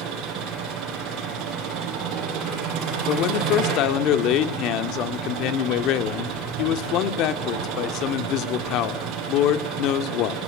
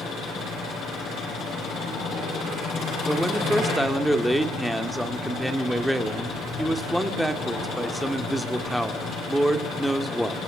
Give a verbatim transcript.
But when the first islander laid hands on the companionway railing, he was flung backwards by some invisible power. Lord knows what.